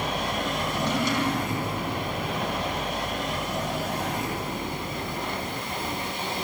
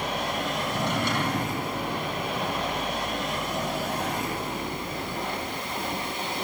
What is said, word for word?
(no speech)